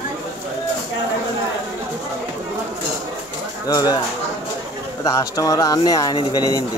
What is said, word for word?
ହାଷ୍ଟମର ଆନେ ଆଣି ଫେରେଇ ଦିଅନ୍ତି